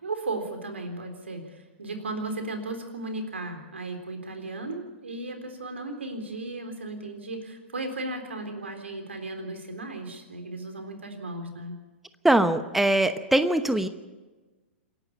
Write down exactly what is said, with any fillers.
E o fofo também pode ser, de quando você tentou se comunicar aí com o italiano e a pessoa não entendia, você não entendia. Foi foi naquela linguagem italiana dos sinais, né, que eles usam muito as mãos, né? Então, eh, tem muito i